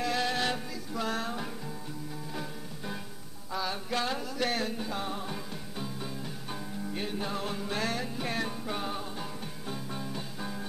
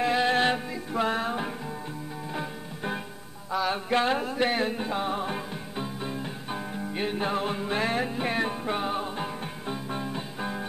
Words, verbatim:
Happy smile, I've got to stand tall. You know a man can't crawl.